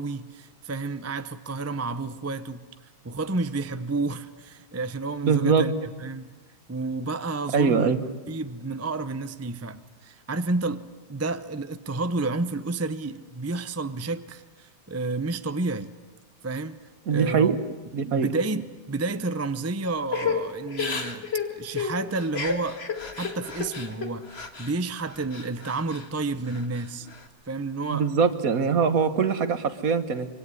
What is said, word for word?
قوي، فاهم، قاعد في القاهرة مع أبوه وإخواته، وإخواته مش بيحبوه عشان هو من زوجة تانية، بالظبط. فاهم، وبقى ايوه ظلم ايوه. رهيب من أقرب الناس ليه. فعارف أنت ال- ده الاضطهاد والعنف الأسري بيحصل بشكل آه، مش طبيعي، فاهم. دي آه، حقيقة دي حقيقة. بداية بداية الرمزية إن شحاتة اللي هو حتى في اسمه هو بيشحت ال- التعامل الطيب من الناس، فاهم، ان هو بالظبط، يعني هو هو كل حاجة حرفيا كانت